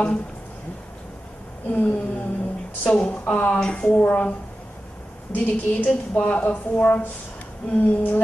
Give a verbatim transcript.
Um, um, so uh, for dedicated by, uh, for um,